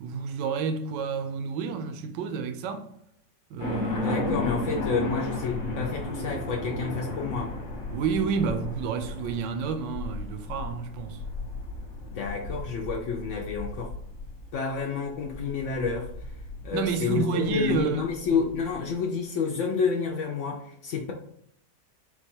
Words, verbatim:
vous aurez de quoi vous nourrir, je suppose, avec ça. Euh, D'accord, mais en fait, euh, moi je sais pas faire tout ça, il faudrait que quelqu'un le fasse pour moi. oui, oui, bah vous voudrez soudoyer un homme, hein, il le fera, hein, je pense. D'accord, je vois que vous n'avez encore pas vraiment compris mes valeurs. Non Euh, mais c'est aux hommes de soudoyer, venir. Non, euh, mais c'est aux... Non, non, je vous dis, c'est aux hommes de venir vers moi. C'est pas